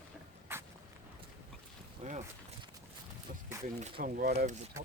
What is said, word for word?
Wow, must have been tongue right over the top.